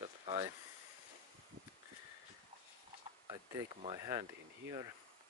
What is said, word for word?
that I I take my hand in here